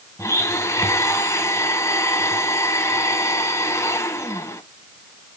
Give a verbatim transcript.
(no speech)